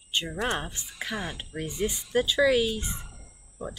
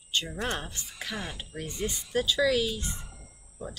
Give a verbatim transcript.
Giraffes can't resist the trees. What